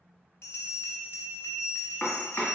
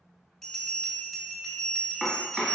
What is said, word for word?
(no speech)